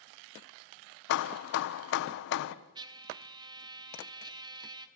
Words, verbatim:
(no speech)